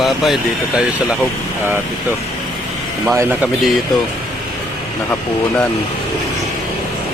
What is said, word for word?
Babay, dito tayo sa Lahog at ito, kumain na kami dito ng hapunan.